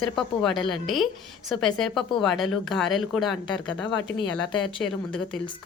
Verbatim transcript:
పెసరపప్పు వడలండి. సో పెసరపప్పు వడలు, గారెలు కూడా అంటారు కదా, వాటిని ఎలా తయారు చేయాలో ముందుగా తెలుసుకో